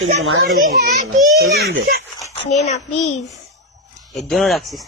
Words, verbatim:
please এর জন্য রাখছিস